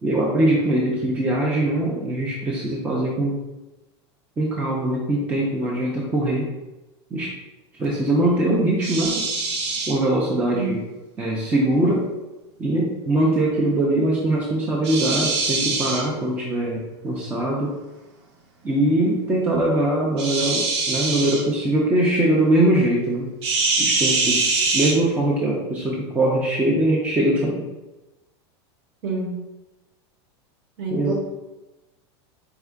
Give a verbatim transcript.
Eu aprendi com ele que viagem, né, a gente precisa fazer com, com calma, né, com tempo, não adianta correr. A gente precisa manter o ritmo, né, uma velocidade é, segura e manter aquilo dali, mas com responsabilidade, sempre parar quando estiver cansado e tentar levar da melhor, né, maneira possível, que chega do mesmo jeito, né? Da mesma forma que a pessoa que corre chega, a gente chega também. Sim. É, então,